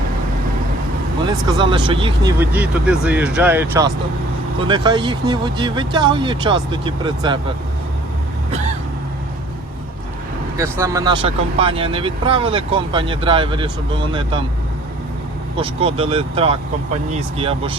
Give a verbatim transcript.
Вони сказали, що їхній водій туди заїжджає часто. То нехай їхній водій витягує часто ті прицепи. Таке ж саме наша компанія не відправили компані драйверів, щоб вони там пошкодили трак компанійський або